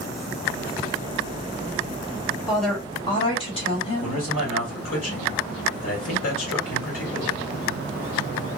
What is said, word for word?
Father, ought I to tell him? The words in my mouth were twitching, and I think that struck him particularly.